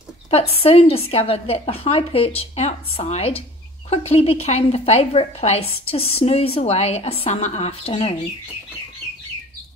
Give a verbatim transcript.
but soon discovered that the high perch outside quickly became the favourite place to snooze away a summer afternoon.